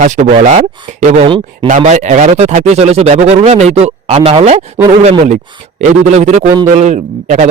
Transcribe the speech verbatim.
আজকে বলার। এবং নাম্বার এগারোতে থাকতে চলেছে ব্যাপক অরুণা, নেই তো আর না হলে তোমার উমরান মল্লিক। এই দুই দলের ভিতরে কোন দলের একাদশ